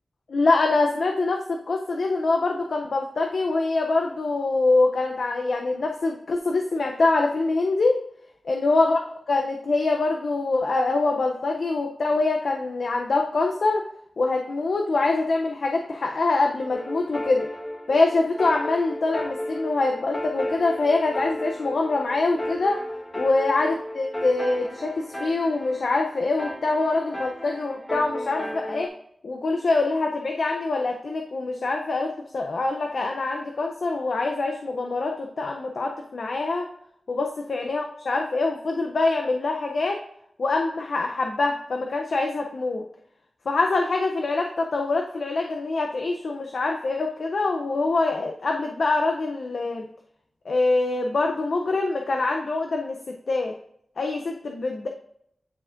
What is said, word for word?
لا انا سمعت نفس القصه دي، ان هو برضو كان بلطجي، وهي برضو كانت ع- يعني نفس القصه دي سمعتها على فيلم هندي، ان هو برضو كانت هي برضو آه، هو بلطجي وبتاع، وهي كان عندها كانسر وهتموت، وعايزه تعمل حاجات تحققها قبل ما تموت وكده. فهي شافته عمال طالع من السجن وهيتبلطج وكده، فهي كانت عايزه تعيش مغامره معاه وكده، وقعدت ت- ت- تشاكس فيه ومش عارفه ايه وبتاع، هو راجل بلطجي وبتاع ومش عارفه ايه، وكل شويه يقول لها هتبعدي عني ولا اقتلك ومش عارفه، قالت له بس اقول لك انا عندي كانسر وعايزه اعيش مغامرات وبتاع، قام متعاطف معاها وبص في عينيها ومش عارفه ايه، وفضل بقى يعمل لها حاجات، وقام ح- حبها، فما كانش عايزها تموت. فحصل حاجه في العلاج، تطورات في العلاج ان هي هتعيش ومش عارفه ايه وكده، وهو قابلت بقى راجل آه، برضو مجرم كان عنده عقده من الستات، اي ست